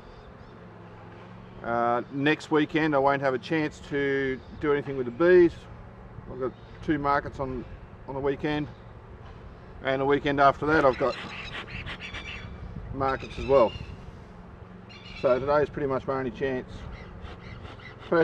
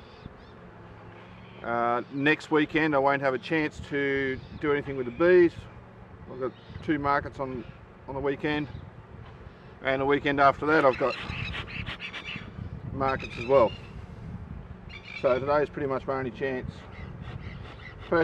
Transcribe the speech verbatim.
Uh, next weekend I won't have a chance to do anything with the bees. I've got two markets on, on the weekend, and the weekend after that I've got markets as well. So today is pretty much my only chance.